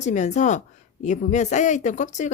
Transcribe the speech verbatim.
지면서 이게 보면 쌓여있던 껍질